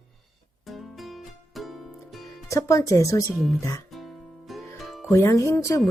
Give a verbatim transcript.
첫 번째 소식입니다. 고향 행주